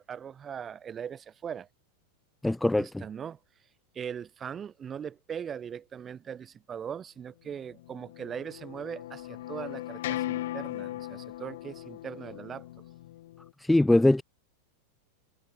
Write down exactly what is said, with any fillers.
arroja el aire hacia afuera. Es correcto. Esta, ¿no? El fan no le pega directamente al disipador, sino que como que el aire se mueve hacia toda la carcasa interna, o sea, hacia todo el case interno de la laptop. Sí, pues de hecho